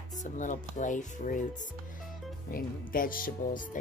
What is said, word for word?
some little play fruits, I mean, vegetables.